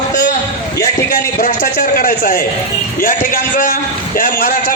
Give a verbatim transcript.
या ठिकाणी भ्रष्टाचार करायचा आहे. या ठिकाणचा त्या महाराष्ट्र